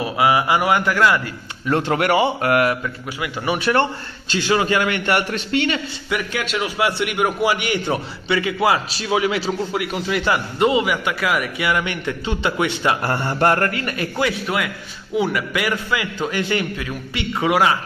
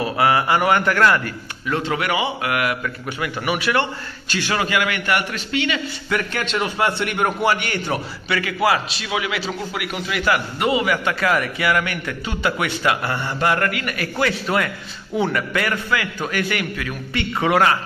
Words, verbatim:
a novanta gradi lo troverò, eh, perché in questo momento non ce l'ho. Ci sono chiaramente altre spine, perché c'è lo spazio libero qua dietro, perché qua ci voglio mettere un gruppo di continuità dove attaccare chiaramente tutta questa uh, barra D I N, e questo è un perfetto esempio di un piccolo rack